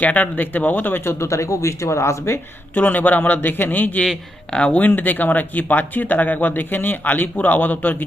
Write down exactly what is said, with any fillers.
Scatter দেখতে পাবো, তবে চোদ্দো তারিখেও বৃষ্টিপাত আসবে। চলুন এবার আমরা দেখে নিই যে উইন্ড দেখে আমরা কি পাচ্ছি। তার আগে একবার দেখে নিই আলিপুর আবহাওয়া দপ্তর